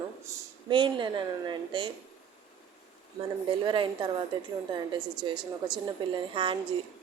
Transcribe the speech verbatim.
mainly అంటే మనం delivery అయిన తర్వాత ఎట్లా ఉంటుందంటే సిచ్యువేషన్, ఒక చిన్న పిల్లని హ్యాండ్